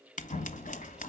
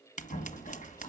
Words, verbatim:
(no speech)